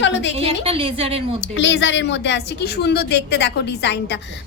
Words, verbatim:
চলো দেখে নিই। একটা লেজারের মধ্যে লেজারের মধ্যে আসছে, কি সুন্দর দেখতে দেখো ডিজাইনটা।